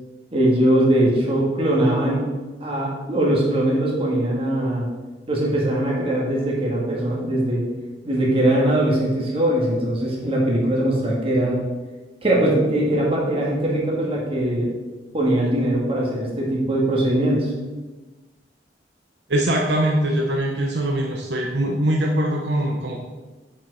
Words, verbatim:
Ellos de hecho clonaban a, o los clones los ponían a, los empezaban a crear desde que eran personas, desde, desde que eran adolescentes y jóvenes. Entonces en la película se mostraba que era, que era pues, e- era, pa- era gente rica pues la que ponía el dinero para hacer este tipo de procedimientos. Exactamente, yo también pienso lo mismo, estoy mu- muy de acuerdo con, con